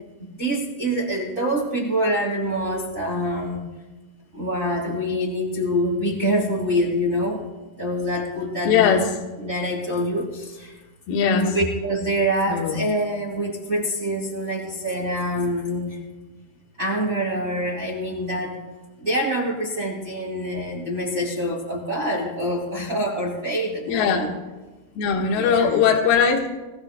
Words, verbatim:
This is uh, those people are the most um, what we need to be careful with. You know, those that put that mask Yes, that I told you, yes. because they act So, uh, with criticism, like you said, um, anger, or I mean that they are not representing uh, the message of, of God, of or faith. yeah. No, No, no, no. yeah. What what I